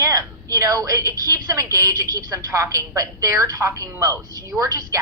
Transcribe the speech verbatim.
him. You know, it, it keeps them engaged, it keeps them talking, but they're talking most. You're just